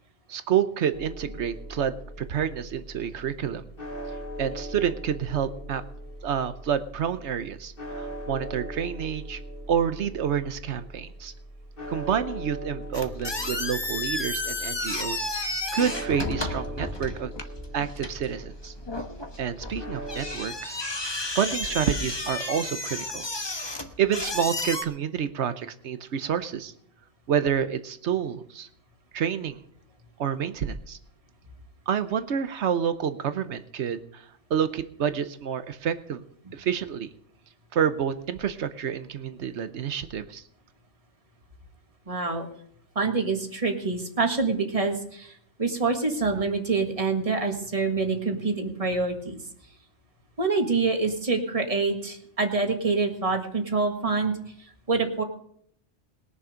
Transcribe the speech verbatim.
School could integrate flood preparedness into a curriculum, and students could help map uh, flood-prone areas, monitor drainage, or lead awareness campaigns. Combining youth involvement with local leaders and N G Os could create a strong network of active citizens. And speaking of networks, funding strategies are also critical. Even small-scale community projects need resources, whether it's tools, training, or maintenance. I wonder how local government could allocate budgets more effective, efficiently for both infrastructure and community-led initiatives. Wow, funding is tricky, especially because resources are limited and there are so many competing priorities. One idea is to create a dedicated flood control fund with a